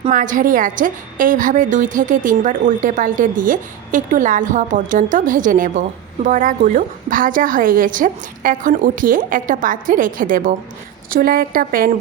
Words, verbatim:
মাঝারি আঁচে এইভাবে দুই থেকে তিনবার উল্টে পাল্টে দিয়ে একটু লাল হওয়া পর্যন্ত ভেজে নেব। বড়াগুলো ভাজা হয়ে গেছে, এখন উঠিয়ে একটা পাত্রে রেখে দেব। চুলায় একটা প্যান